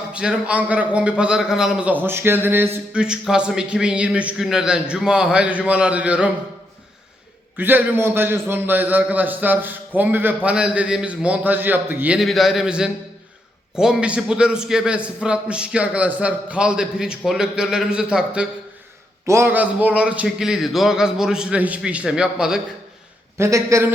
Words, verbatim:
Takipçilerim, Ankara Kombi Pazarı kanalımıza hoş geldiniz. üç Kasım iki bin yirmi üç günlerden Cuma, hayırlı cumalar diliyorum. Güzel bir montajın sonundayız arkadaşlar. Kombi ve panel dediğimiz montajı yaptık. Yeni bir dairemizin kombisi Buderus G B sıfır altmış iki arkadaşlar. Kalde pirinç kolektörlerimizi taktık. Doğalgaz boruları çekiliydi. Doğalgaz borusuyla hiçbir işlem yapmadık. Peteklerimiz